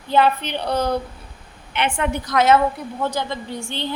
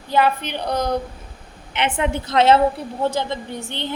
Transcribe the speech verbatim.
या फिर आ, ऐसा दिखाया हो कि बहुत ज़्यादा बिज़ी हैं।